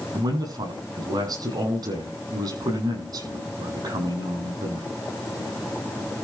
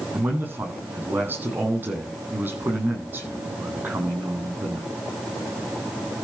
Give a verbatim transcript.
And when the fire had lasted all day, there was put an end to, coming on the night.